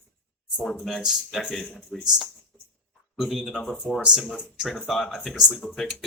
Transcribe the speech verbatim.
for the next decade at least. Moving into number four, a similar train of thought. I think a sleeper pick